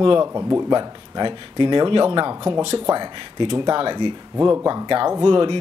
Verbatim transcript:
mưa còn bụi bẩn đấy. Thì nếu như ông nào không có sức khỏe thì chúng ta lại gì vừa quảng cáo vừa đi